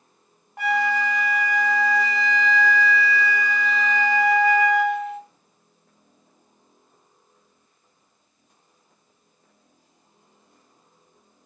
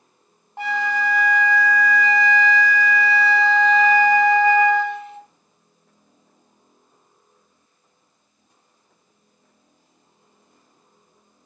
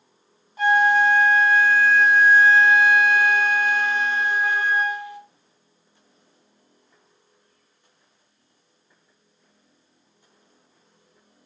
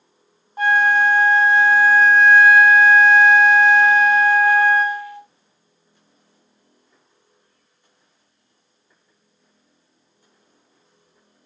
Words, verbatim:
(no speech)